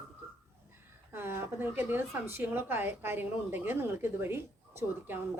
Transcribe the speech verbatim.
അപ്പോൾ നിങ്ങൾക്ക് എന്തെങ്കിലും സംശയങ്ങളോ കാര്യങ്ങളോ ഉണ്ടെങ്കിൽ നിങ്ങൾക്ക് ഇതുവഴി ചോദിക്കാവുന്നതാണ്.